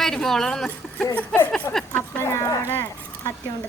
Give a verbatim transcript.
അപ്പൊ ഞാനവിടെ കത്തി കൊണ്ട്